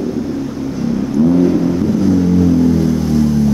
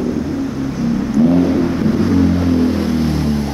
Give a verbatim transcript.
(no speech)